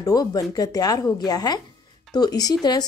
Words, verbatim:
Dough बनकर तैयार हो गया है। तो इसी तरह